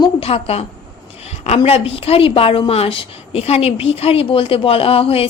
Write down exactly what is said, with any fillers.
মুখ ঢাকা। আমরা ভিখারি বারো মাস, এখানে ভিখারি বলতে বলা হয়েছে